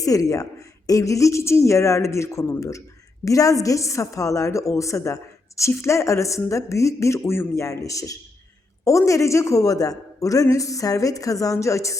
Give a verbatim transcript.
Seriya, evlilik için yararlı bir konumdur. Biraz geç safhalarda olsa da çiftler arasında büyük bir uyum yerleşir. on derece Kovada, Uranüs servet kazancı açısı